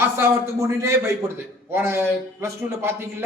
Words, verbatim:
Pass ஆகிறதுக்கு முன்னாடியே பயப்படுது. போன பிளஸ் டூல பாத்தீங்களா?